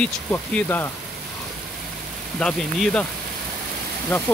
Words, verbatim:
Político aqui da, da avenida. Já foi